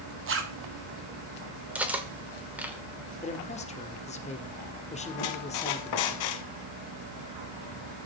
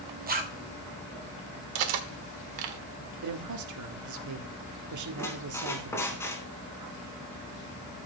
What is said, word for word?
They impressed her, this feeling, for she wanted to celebrate.